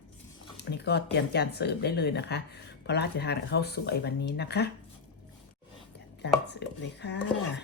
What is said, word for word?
อันนี้ก็เตรียมจานเสิร์ฟได้เลยนะคะเพราะเราจะทานกับข้าวสวยวันนี้นะคะจานเสิร์ฟเลยค่ะ